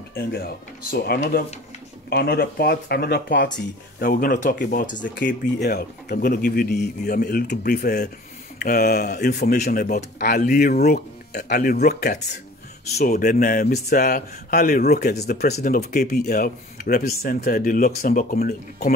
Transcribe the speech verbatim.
Engel. So another another part another party that we're going to talk about is the K P L. I'm going to give you the I mean, a little brief uh, uh, information about Ali Ro Ali Rocket. So then uh, Mister Ali Rocket is the president of K P L, represent uh, the Luxembourg Community